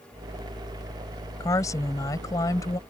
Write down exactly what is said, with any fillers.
Carson and I climbed one.